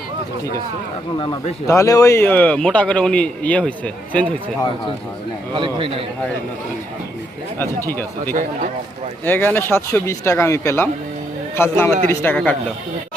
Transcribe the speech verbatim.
ঠিক আছে এখন না বেশি তাহলে ওই মোটা করে উনি ইয়ে হয়েছে চেঞ্জ হয়েছে আচ্ছা ঠিক আছে এখানে সাতশো বিশ টাকা আমি পেলাম খাজনা আমার তিরিশ টাকা কাটলো।